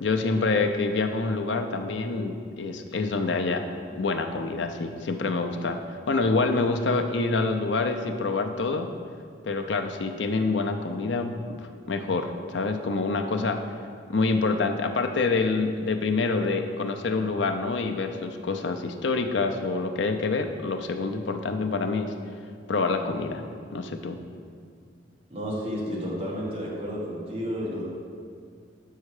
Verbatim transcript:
Yo siempre que viajo a un lugar también es, es donde haya buena comida, sí, siempre me gusta. Bueno, igual me gusta ir a los lugares y probar todo, pero claro, si tienen buena comida, mejor, ¿sabes? Como una cosa muy importante. Aparte del, de primero de conocer un lugar, ¿no? Y ver sus cosas históricas o lo que haya que ver, lo segundo importante para mí es probar la comida. No sé tú. No, sí, estoy totalmente de acuerdo contigo.